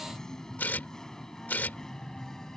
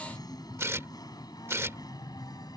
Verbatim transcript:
(no speech)